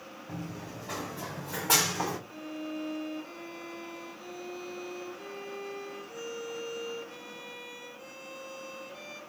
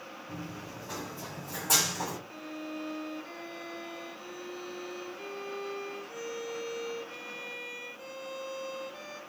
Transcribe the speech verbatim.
(no speech)